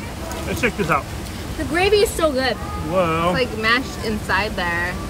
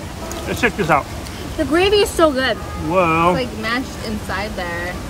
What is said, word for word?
Let's check this out. The gravy is so good. Whoa. It's like mashed inside there.